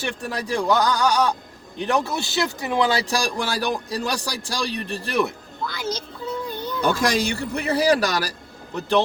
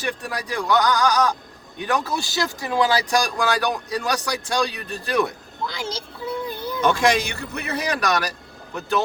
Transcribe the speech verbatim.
shift than I do. Uh, uh, uh. You don't go shifting when I tell when I don't unless I tell you to do it. Okay, you can put your hand on it, but don't.